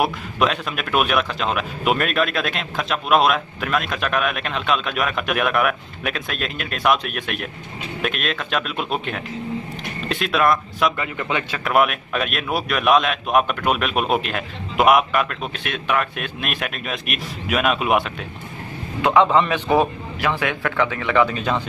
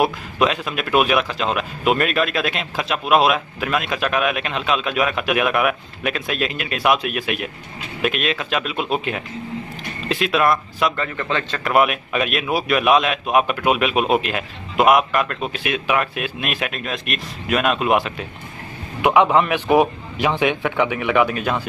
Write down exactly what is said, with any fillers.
तो ऐसे समझे पेट्रोल ज़्यादा खर्चा हो रहा है। तो मेरी गाड़ी का देखें खर्चा पूरा हो रहा है, दरमियानी खर्चा कर रहा है, लेकिन हल्का हल्का जो है खर्चा ज़्यादा कर रहा है, लेकिन सही है, इंजन के हिसाब से ये सही है। देखिए ये खर्चा बिल्कुल ओके है। इसी तरह सब गाड़ियों के प्लग चेक करवा लें, अगर ये नोक जो है लाल है तो आपका पेट्रोल बिल्कुल ओके है, तो आप कारपेट को किसी तरह से नई सेटिंग जो है इसकी जो है ना खुलवा सकते हैं। तो अब हम इसको यहाँ से फिट कर देंगे, लगा देंगे जहाँ से